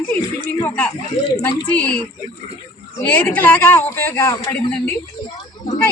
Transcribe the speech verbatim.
Swimming ఒక మంచి వేదికలాగా ఉపయోగపడిందండి. ఇంకా